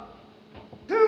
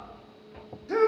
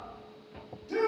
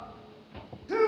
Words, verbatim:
(no speech)